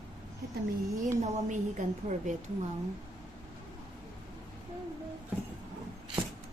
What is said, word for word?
Hetami nawami hi kan phor ve thungang